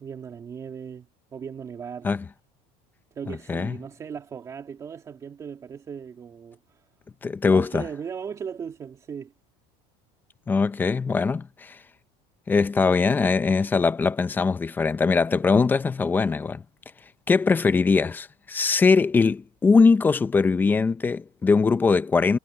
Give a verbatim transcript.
viendo la nieve o viendo nevar. Ok. Creo que sí, ok. no sé, la fogata y todo ese ambiente me parece como... ¿Te, te No sé, gusta? me llama mucho la atención, sí. Ok, bueno. Está bien, e- en esa la, la pensamos diferente. Mira, te pregunto, esta está buena igual. ¿Qué preferirías? ¿Ser el único superviviente de un grupo de cuarenta